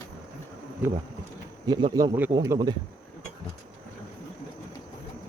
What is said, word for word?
이거 뭐야? 이거, 이건 모르겠고, 이건 뭔데?